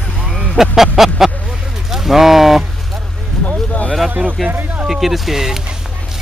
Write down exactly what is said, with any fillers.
No. A ver, Arturo, ¿qué, qué quieres que